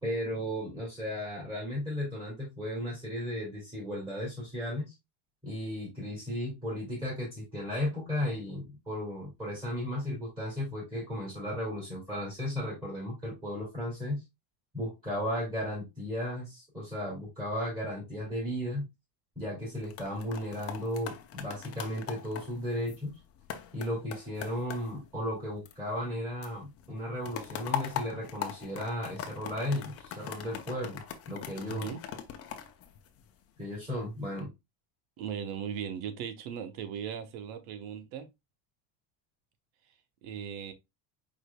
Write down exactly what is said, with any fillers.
pero, o sea, realmente el detonante fue una serie de desigualdades sociales y crisis política que existía en la época y por, por esa misma circunstancia fue que comenzó la Revolución Francesa. Recordemos que el pueblo francés buscaba garantías, o sea, buscaba garantías de vida, ya que se le estaban vulnerando básicamente todos sus derechos y lo que hicieron o lo que buscaban era una revolución donde se le reconociera ese rol a ellos, ese rol del pueblo, lo que ellos, Ujú. que ellos son. Bueno, Bueno, muy bien. Yo te he hecho una, te voy a hacer una pregunta. eh,